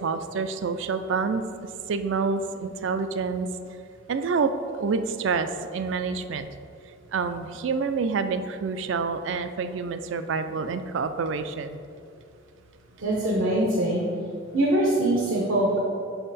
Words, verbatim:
foster social bonds, signals intelligence, and help with stress in management. Um, humor may have been crucial and for human survival and cooperation. That's amazing. Humor seems simple